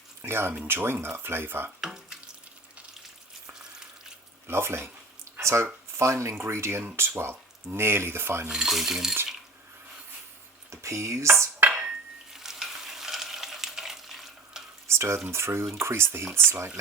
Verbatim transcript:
Yeah, I'm enjoying that flavour. Lovely. So, final ingredient, well, nearly the final ingredient, the peas. Stir them through, increase the heat slightly.